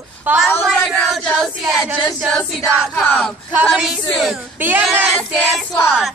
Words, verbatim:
Follow my girl Josie at just josie dot com. Coming soon. B M S Dance Squad.